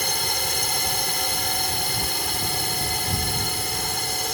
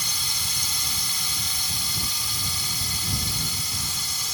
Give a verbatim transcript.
(no speech)